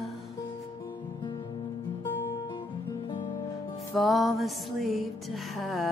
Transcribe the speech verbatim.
fall asleep to have